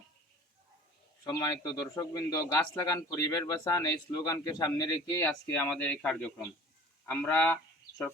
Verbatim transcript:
সম্মানিত দর্শকবৃন্দ, গাছ লাগান পরিবেশ বাঁচান এই স্লোগানকে সামনে রেখে আজকে আমাদের এই কার্যক্রম। আমরা